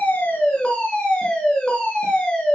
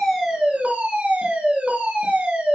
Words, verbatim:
(no speech)